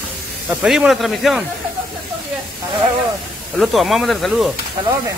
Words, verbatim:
Nos pedimos la transmisión. Hasta luego. Saludos, vamos a mandar saludos. Saludos.